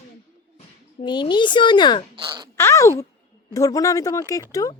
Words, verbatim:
মিমিশোনা, আউ ধরবো না আমি তোমাকে একটু?